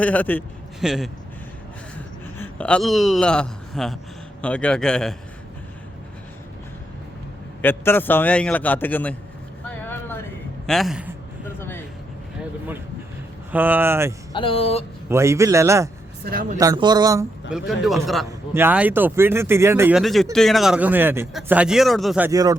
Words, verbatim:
hati. Allah. Okay okay. എത്ര സമയമായി നിങ്ങളെ കാത്തിക്കുന്നത്? വൈബില്ലല്ലേ? തണുപ്പ് കുറവാണ്. ഞാൻ ഈ തൊപ്പിയിട്ട് തിരിയണ്ട, ഇവന്റെ ചുറ്റും ഇങ്ങനെ കറക്കുന്നു. ഞാൻ സജീർ കൊടുത്തു, സജീർ കൊടുത്തു.